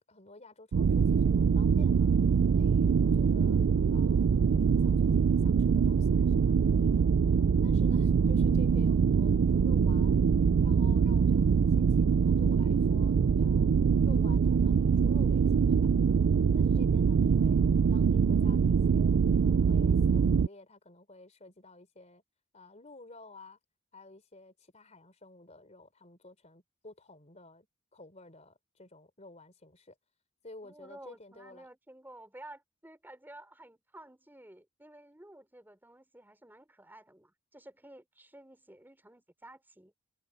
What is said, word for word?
很多亚洲超市其实很方便嘛，所以我觉得，嗯，比如说你想做一些你想吃的东西还是很容易的。但是呢，就是这边有很多，比如说肉丸，然后让我觉得很新奇，可能对我来说，呃，肉丸通常以猪肉为主，对吧？但是这边他们因为当地国家的一些，嗯，很有意思的捕猎，它可能会涉及到一些呃鹿肉啊。还有一些其他海洋生物的肉，他们做成不同的口味的这种肉丸形式，所以我觉得这点对我来，没有听过，我不要就感觉很抗拒，因为鹿这个东西还是蛮可爱的嘛，就是可以吃一些日常的一些佳肴。